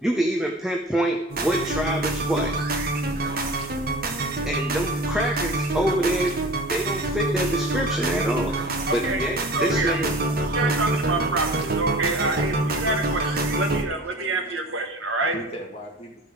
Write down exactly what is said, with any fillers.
You can even pinpoint what tribe is what. And them crackers over there, they don't fit that description at all. But yeah, this nigga. You're talking about prophets, so okay, uh, you got a question. Let me, uh, let me answer your question, all right?